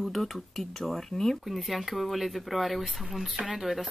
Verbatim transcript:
tutti i giorni. Quindi se anche voi volete provare questa funzione dovete